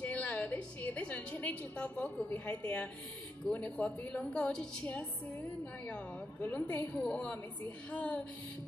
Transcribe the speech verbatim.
谢了，但是但是前天就到包谷比海的，古那花比龙高就吃死那呀，古龙带货没事好。